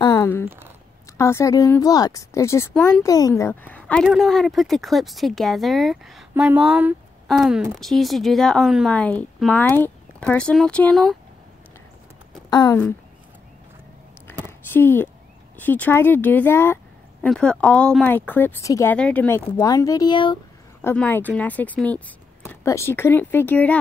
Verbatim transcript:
um, I'll start doing vlogs. There's just one thing though. I don't know how to put the clips together. My mom, um, she used to do that on my, my personal channel. Um, she, she tried to do that and put all my clips together to make one video of my gymnastics meets, but she couldn't figure it out.